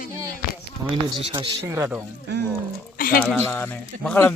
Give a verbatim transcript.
Ini sih sing ra dong. Lalala nih. Makalam